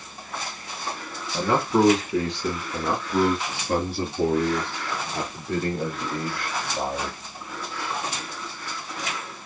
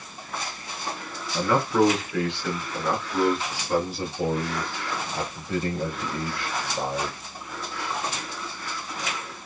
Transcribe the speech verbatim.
Enough rose-facing, enough rose sons of Boreas, at the bidding of the aged Fire.